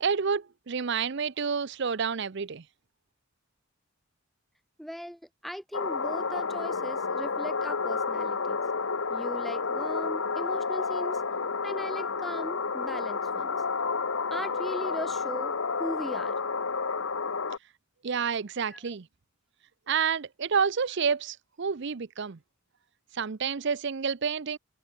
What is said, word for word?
It would remind me to slow down every day. Well, I think both our choices reflect our personalities. You like warm, emotional scenes, and I like calm, balanced ones. Art really does show who we are. Yeah, exactly. And it also shapes who we become. Sometimes a single painting